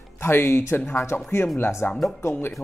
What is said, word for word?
Thầy Trần Hà Trọng Khiêm là giám đốc công nghệ thông